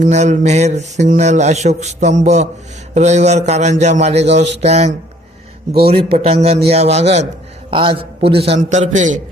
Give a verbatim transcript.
signal, Mehar signal, Ashok स्तंभ, रविवार Karanja, Malegaon stand, Gauri पटांगण या भागात आज पोलिसांतर्फे